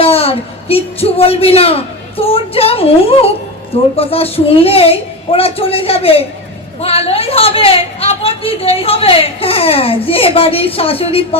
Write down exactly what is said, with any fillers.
আর কিচ্ছু বলবি না, তোর যা মুখ, তোর কথা শুনলেই ওরা চলে যাবে। ভালোই হবে, আপত্তি দেই হবে। হ্যাঁ, যে বাড়ির শাশুড়ি